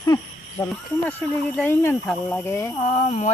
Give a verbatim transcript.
জলফাই মাছ চুলিগিলা ইমান ভাল লাগে। অঁ মই